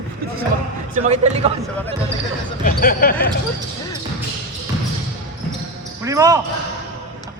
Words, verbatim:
Sumakit ang likod. Sumakit ang likod. Huli mo!